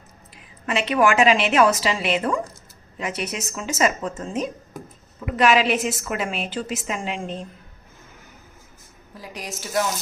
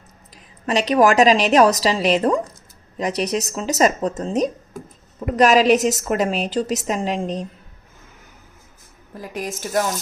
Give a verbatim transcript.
మనకి వాటర్ అనేది అవసరం లేదు, ఇలా చేసేసుకుంటే సరిపోతుంది. ఇప్పుడు గారెలు వేసేసుకోవడమే, చూపిస్తానండి. ఇలా టేస్ట్గా ఉంటుంది.